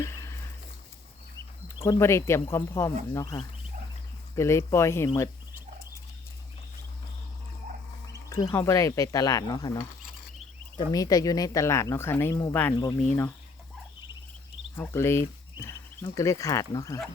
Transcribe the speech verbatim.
คนบ่ได้เตรียมความพร้อมเนาะค่ะก็เลยปล่อยให้หมดคือเฮาบ่ได้ไปตลาดเนาะค่ะเนาะจะมีแต่อยู่ในตลาดเนาะค่ะในหมู่บ้านบ่มีเนาะเฮาก็เลยมันก็เลยขาดเนาะค่ะ